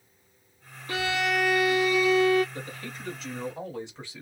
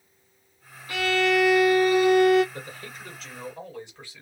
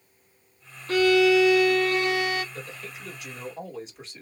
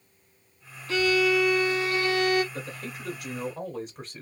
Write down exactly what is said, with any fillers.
But the hatred of Juno always pursues